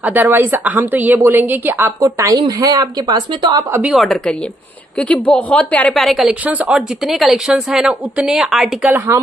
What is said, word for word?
otherwise हम तो ये बोलेंगे कि आपको टाइम है आपके पास में तो आप अभी ऑर्डर करिए, क्योंकि बहुत प्यारे प्यारे कलेक्शंस और जितने कलेक्शंस है ना उतने आर्टिकल हम